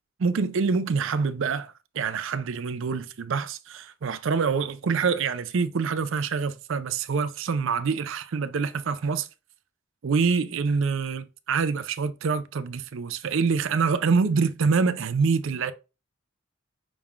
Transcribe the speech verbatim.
ممكن إيه اللي ممكن يحبب بقى يعني حد اليومين دول في البحث؟ مع احترامي، او كل حاجه يعني في كل حاجه فيها شغف وفيها، بس هو خصوصا مع ضيق الحياه الماديه اللي احنا فيها في مصر، وان عادي بقى في شغلات كتير اكتر بتجيب فلوس. فايه اللي يخ... انا انا مدرك تماما اهميه اللعب.